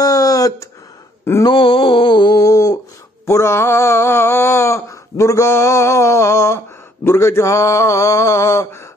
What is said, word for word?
no पुरा दुर्गा दुर्गजा